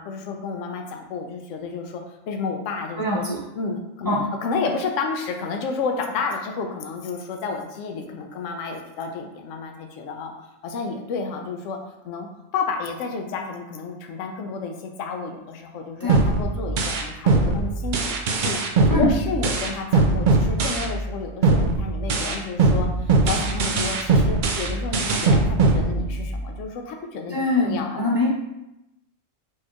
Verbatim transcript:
或者说跟我妈妈讲过，我就觉得就是说，为什么我爸就是说，不要紧。嗯，可能呃嗯，可能也不是当时，可能就是说我长大了之后，可能就是说在我记忆里，可能跟妈妈有提到这一点，妈妈才觉得哦，好像也对哈，就是说可能爸爸也在这个家庭里可能承担更多的一些家务，有的时候就是让他多做一些，可能他觉得更辛苦。嗯，我的室友跟他讲过，其实更多的时候，有的时候你看你为别人就是说着想那么多，其实有的时候你看别人他不觉得你是什么，就是说他不觉得你重对，要。让他没